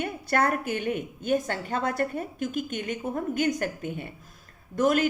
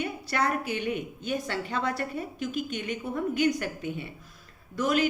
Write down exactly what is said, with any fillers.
चार केले, यह संख्यावाचक है क्योंकि केले को हम गिन सकते हैं। दो ली